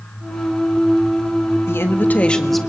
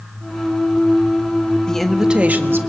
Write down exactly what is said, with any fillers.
The invitations